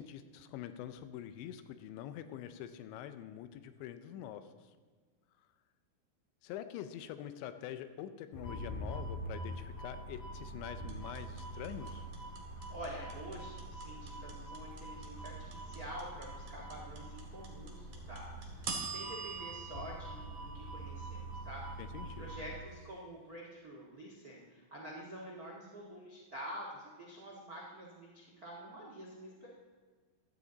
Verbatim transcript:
cientistas comentando sobre o risco de não reconhecer sinais muito diferentes dos nossos. Será que existe alguma estratégia ou tecnologia nova para identificar esses sinais mais estranhos? Olha, hoje os cientistas usam a inteligência artificial para buscar padrões incomuns, tá? Sem depender só de, do que conhecemos, tá? Tem sentido. Projetos como o Breakthrough Listen analisam enormes volumes de dados e deixam as máquinas identificar anomalias